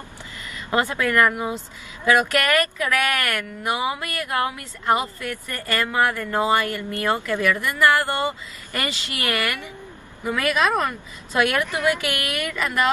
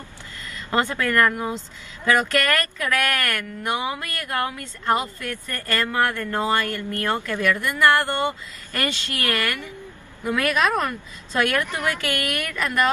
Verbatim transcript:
Vamos a peinarnos. Pero ¿qué creen? No me llegaron mis outfits de Emma, de Noah y el mío que había ordenado en Shein. No me llegaron. So ayer tuve que ir, andaba